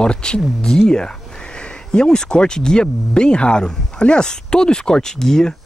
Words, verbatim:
Escort guia. E é um Escort guia bem raro. Aliás, todo Escort guia